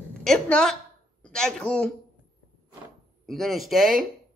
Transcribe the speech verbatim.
If not, that's cool. You gonna stay?